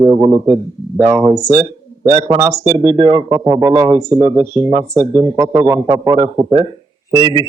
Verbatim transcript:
ভিডিওগুলোতে দেওয়া হয়েছে। তো এখন আজকের ভিডিওর কথা বলা হয়েছিল যে শিং মাছের ডিম কত ঘন্টা পরে ফুটে সেই